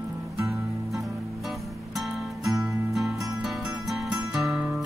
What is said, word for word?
(no speech)